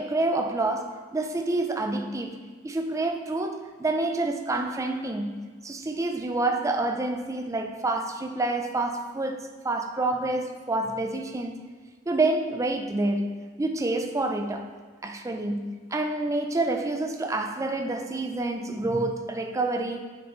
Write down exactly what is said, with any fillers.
crave applause, the city is addictive. If you crave truth, the nature is confronting. So cities rewards the urgencies like fast replies, fast foods, fast progress, fast decisions. You don't wait there. You chase for it actually. And nature refuses to accelerate the seasons, growth, recovery.